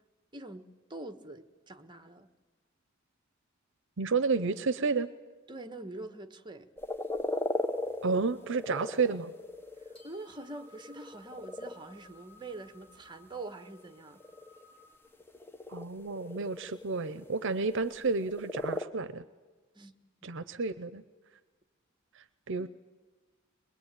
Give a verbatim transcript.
一种豆子长大的。你说那个鱼脆脆的？对，那个鱼肉特别脆。嗯，不是炸脆的吗？嗯，好像不是，它好像我记得好像是什么喂了什么蚕豆还是怎样。哦，我没有吃过哎，我感觉一般脆的鱼都是炸出来的，炸脆了的。比如